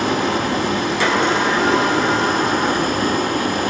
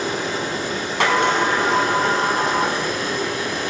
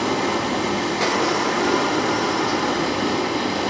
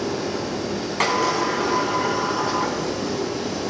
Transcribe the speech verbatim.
(no speech)